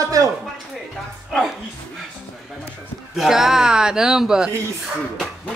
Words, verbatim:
Bateu! Isso, isso, vai mais fazer. Caramba! Que isso?